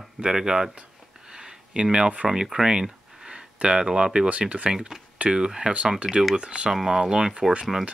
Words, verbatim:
that I got in mail from Ukraine that a lot of people seem to think to have something to do with some uh, law enforcement